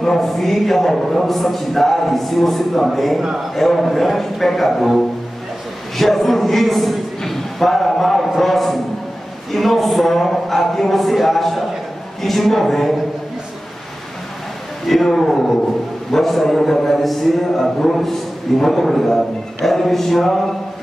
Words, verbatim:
Não fique arrotando santidade se você também é um grande pecador. Jesus disse para amar o próximo e não só a quem você acha que te convém. Eu gostaria de agradecer a todos e muito obrigado. É cristiano.